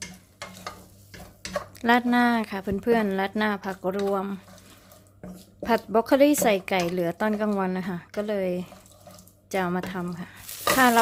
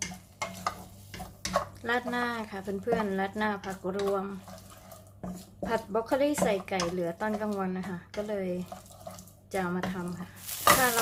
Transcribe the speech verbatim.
ราดหน้าค่ะเพื่อนๆราดหน้าผักรวมผัดบรอกโคลีใส่ไก่เหลือตอนกลางวันนะคะก็เลยจะเอามาทำค่ะค่ะ